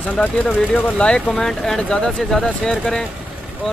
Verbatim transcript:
पसंद आती है तो वीडियो को लाइक कमेंट एंड ज़्यादा से ज़्यादा शेयर करें।